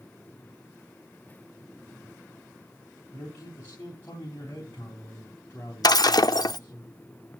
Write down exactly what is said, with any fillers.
You keep it still come in your head, Conway. Drowning.